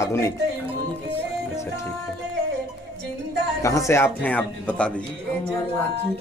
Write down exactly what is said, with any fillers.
आधुनिक। अच्छा ठीक है, कहाँ से आप हैं आप बता दीजिए।